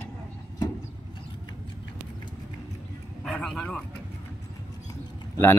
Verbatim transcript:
Parang ano. Wala